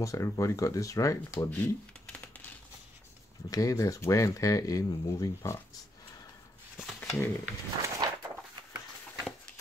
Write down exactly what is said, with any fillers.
Almost everybody got this right for D. Okay, there's wear and tear in moving parts. Okay.